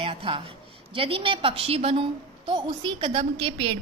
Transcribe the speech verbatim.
था, यदि मैं पक्षी बनूं तो उसी कदम के पेड़